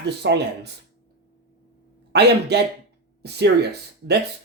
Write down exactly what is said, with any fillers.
the song ends. I am dead serious. That's